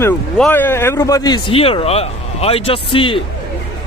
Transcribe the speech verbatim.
Why everybody is here? I, I just see